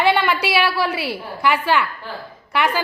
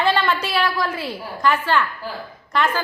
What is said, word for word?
ಅದೇ ನಮ್ಮ ಅತ್ತಿಗೆ ಹೇಳಕ್ ಹೋಲ್ರಿ ಖಾಸ ಖಾಸ